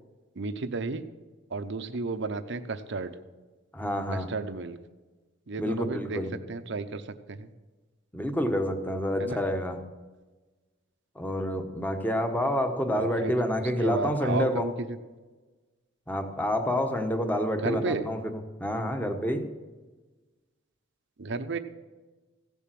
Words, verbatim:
मीठी दही, और दूसरी वो बनाते हैं कस्टर्ड, हाँ हाँ, कस्टर्ड मिल्क। ये दोनों बिल्कुल भी देख बिल्कुल, सकते हैं, ट्राई कर सकते हैं। बिल्कुल कर सकते हैं सर, है अच्छा ना। रहेगा। और बाकी आप आओ, आपको दाल और बाटी फिर बना के उसके खिलाता हूँ बाद संडे और को। कब की जि- आप आप आओ संडे को, दाल बाटी घर पे, बनाता हूँ फिर। हाँ हाँ, घर पे ही। घर पे।